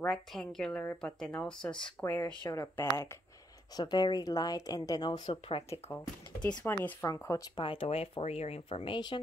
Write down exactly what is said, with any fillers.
rectangular but then also square shoulder bag. So very light and then also practical. This one is from Coach, by the way, for your information.